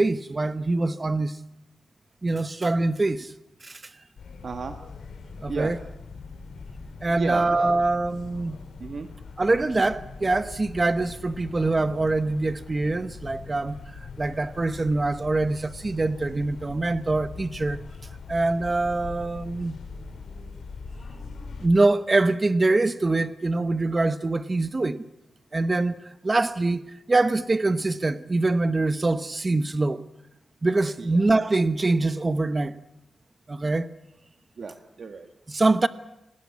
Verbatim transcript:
face while he was on this, you know, struggling phase. Uh-huh. Yeah. Okay, and Yeah. um, Mm-hmm. other than that, yeah, seek guidance from people who have already the experience, like um, like that person who has already succeeded, turn him into a mentor, a teacher, and um, know everything there is to it, you know, with regards to what he's doing. And then lastly, you have to stay consistent even when the results seem slow, because Yeah. nothing changes overnight. Okay, Yeah. You're right. sometimes